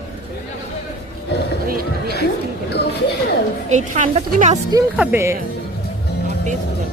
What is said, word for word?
এই ঠান্ডাতে তুমি আইসক্রিম খাবে?